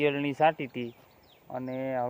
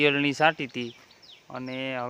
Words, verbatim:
ઈયળની છાંટી હતી અને